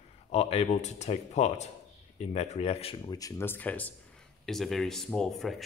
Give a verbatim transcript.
are able to take part in that reaction, which in this case is a very small fraction